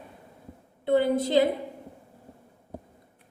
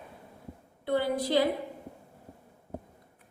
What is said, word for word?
torrential